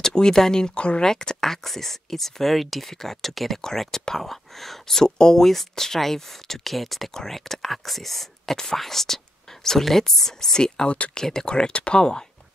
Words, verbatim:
with an incorrect axis, it's very difficult to get the correct power. So always strive to get the correct axis at first. So let's see how to get the correct power.